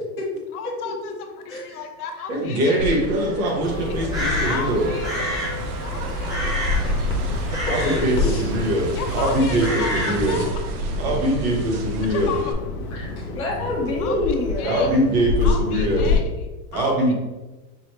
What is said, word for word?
Gary, quando tua música fez isso? Olha o vídeo desse vídeo. Olha o vídeo desse vídeo. Olha o vídeo desse vídeo. Olha o vídeo desse vídeo. Olha o vídeo.